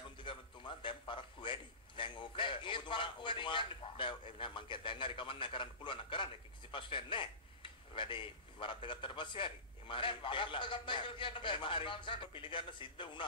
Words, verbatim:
මුන්තිකමතුමා දැන් පරක්කු වැඩි. දැන් ඕක ඔබතුමා ඔබතුමා නෑ මං කිය දැන් හරි කමන්න කරන්න පුළුවන් නම් කරන්න කිසි ප්‍රශ්නයක් නෑ. වැඩේ වරද්ද ගත්තට පස්සේ හරි. එහම හරි තේරලා එහම හරි පිළිගන්න සිද්ධ වුණා.